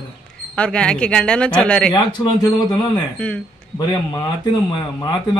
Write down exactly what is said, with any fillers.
ಅವ್ರ ಆಕೆ ಗಂಡನೂ ಚಲೋ ರೀ. ಯಾಕೆ ಚಲೋ ಅಂತ ಹೇಳಿದ ಗೊತ್ತೇನ, ಬರೀ ಮಾತಿನ ಮಾತಿನ